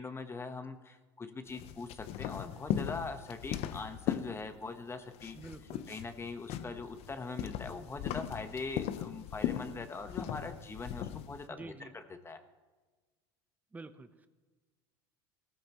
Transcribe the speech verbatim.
में जो है हम कुछ भी चीज़ पूछ सकते हैं और बहुत ज़्यादा सटीक आंसर जो है, बहुत ज़्यादा सटीक बिल्कुल। कहीं न कहीं उसका जो उत्तर हमें मिलता है वो बहुत ज़्यादा फ़ायदे अम, फ़ायदेमंद रहता है और जो हमारा जीवन है उसको बहुत ज़्यादा जी, बेहतर जी। कर देता है। बिल्कुल।